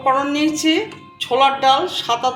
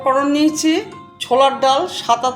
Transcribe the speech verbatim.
ফোড়ন নিয়েছি ছোলার ডাল সাদা